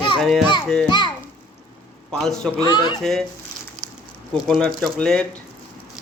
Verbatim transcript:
এখানে আছে pulse chocolate আছে, কোকোনাট চকলেট,